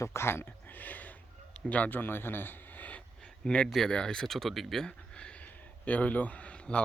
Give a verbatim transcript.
সব খায় না, যার জন্য এখানে নেট দিয়ে দেওয়া হয়েছে চতুর্দিক দিয়ে। এ হইল